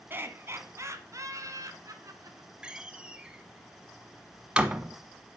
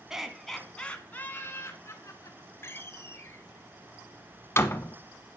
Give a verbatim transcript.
(no speech)